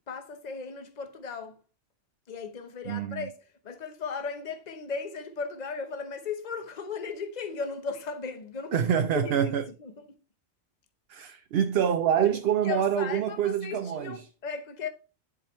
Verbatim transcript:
passa a ser reino de Portugal. E aí tem um feriado hum. pra isso. Mas quando eles falaram a independência de Portugal, eu falei, mas vocês foram colônia de quem? Eu não tô sabendo, eu não consigo isso. Então, lá eles comemoram saiba, alguma coisa de Camões. Tinham, é, porque